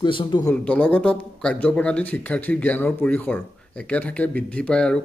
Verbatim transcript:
কুৱেশ্যনটো হ'ল দলগত কাৰ্যপ্ৰণালীত শিক্ষাৰ্থীৰ জ্ঞানৰ পৰিসৰ একে থাকে বৃদ্ধি পায় আৰু